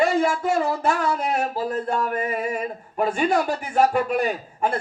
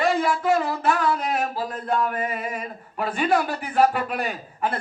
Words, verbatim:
એ યા તો રોંધા ને બોલ જાવે પણ જીના બધી ઝાખો ગળે અને